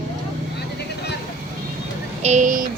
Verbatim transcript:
এই